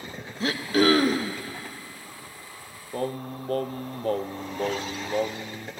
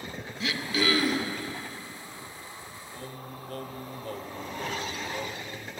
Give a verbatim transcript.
Bom, bom, bom, bom, bom.